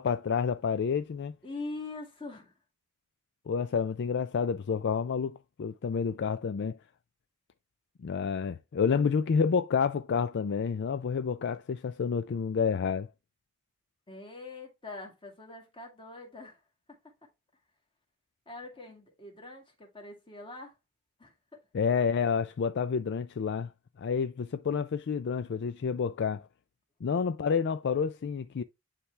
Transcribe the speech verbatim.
pra trás da parede, né? Isso. Pô, essa era muito engraçada, a pessoa ficava maluca também do carro também. Ai, eu lembro de um que rebocava o carro também. Não, vou rebocar que você estacionou aqui no lugar errado. Eita, a pessoa vai ficar doida. Era o que? Hidrante que aparecia lá? É, é, eu acho que botava hidrante lá. Aí você pôr na frente do hidrante, vai ter que te rebocar. Não, não parei não, parou sim aqui.